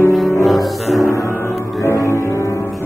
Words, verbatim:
(no speech)